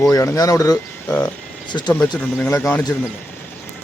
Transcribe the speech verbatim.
പോവുകയാണ്. ഞാനവിടെ ഒരു സിസ്റ്റം വെച്ചിട്ടുണ്ട്, നിങ്ങളെ കാണിച്ചിരുന്നില്ല.